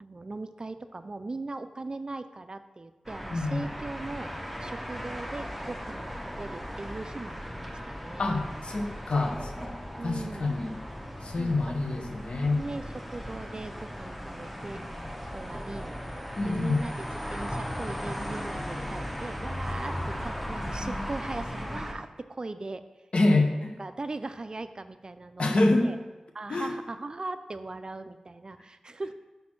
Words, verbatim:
あの飲み会とかもみんなお金ないからって言って、あの生協の食堂でご飯を食べるっていう日もありましたね。あ、そっか。確かに。そういうのもありですね。ね、食堂でご飯食べて、終わり。で、みんなで自転車こいで家まで帰って、わーってさ、なんかすっごい速さでわーってこいで、えなんか誰が速いかみたいなのを見て、あははあははって笑うみたいな。